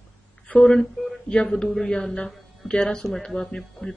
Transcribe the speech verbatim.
फौरन या वदूद या अल्लाह ग्यारह सौ मरतबा अपने